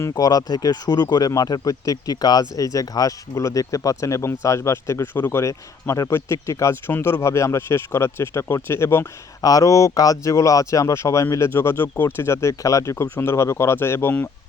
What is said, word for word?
করা থেকে শুরু করে মাঠের প্রত্যেকটি কাজ, এই যে ঘাসগুলো দেখতে পাচ্ছেন এবং চাষবাস থেকে শুরু করে মাঠের প্রত্যেকটি কাজ সুন্দরভাবে আমরা শেষ করার চেষ্টা করছি এবং আরও কাজ যেগুলো আছে আমরা সবাই মিলে যোগাযোগ করছি যাতে খেলাটি খুব সুন্দরভাবে করা যায় এবং